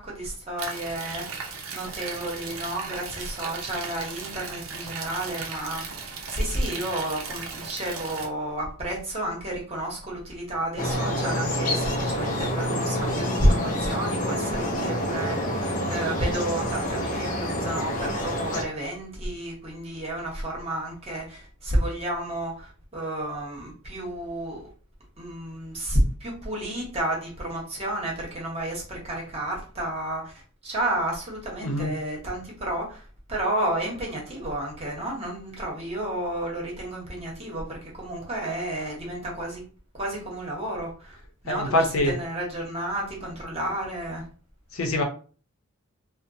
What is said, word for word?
di storie notevoli, no? Grazie ai social, a internet in generale, ma sì sì, io come ti dicevo apprezzo, anche riconosco l'utilità dei social anche semplicemente per uno scambio di informazioni, può essere utile, eh, vedo tante amiche che lo usano per promuovere eventi, quindi è una forma anche, se vogliamo, ehm, più mm, s- più pulita di promozione perché non vai a sprecare carta, c'ha Mhm. assolutamente tanti pro, però è impegnativo anche, no? Non trovi? Io lo ritengo impegnativo perché comunque è- diventa quasi, quasi come un lavoro, Eh, no? Dovresti infatti, tenere aggiornati, controllare. sì, sì, ma